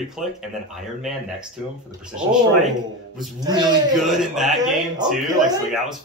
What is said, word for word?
click, and then Iron Man next to him for the precision oh, strike was really dang. good in that okay, game too. Okay. Like, so like that was